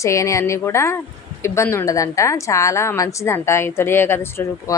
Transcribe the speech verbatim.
చేయని అన్నీ కూడా ఇబ్బంది ఉండదంట. చాలా మంచిదంట ఈ తొలి ఏకాదశి రోజు